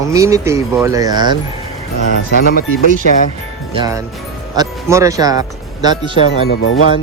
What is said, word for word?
Mini table, ayan. Uh, sana matibay siya. Yan. At mura siya. Dati siyang ano ba, one